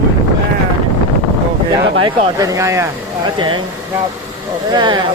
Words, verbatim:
โอเค สมัยก่อนเป็นไงอ่ะเจ๋งครับ